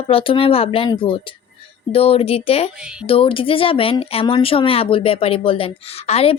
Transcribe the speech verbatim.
প্রথমে ভাবলেন ভূত। দৌড় দিতে দৌড় দিতে যাবেন এমন সময় আবুল ব্যাপারী বললেন, আরে